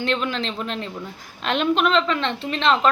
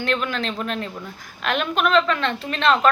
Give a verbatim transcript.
নেব না নেব না নেব না। আলাম কোনো ব্যাপার না, তুমি নাও।